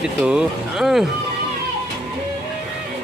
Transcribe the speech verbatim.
Ito. Uh.